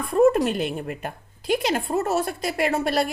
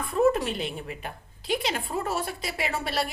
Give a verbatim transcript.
Fruit मिलेंगे बेटा, ठीक है ना। फ्रूट हो सकते हैं पेड़ों पे लगे